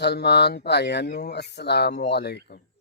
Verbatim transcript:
ਮੁਸਲਮਾਨ ਭਾਈਆਂ ਨੂੰ अस्सलाम वालेकुम।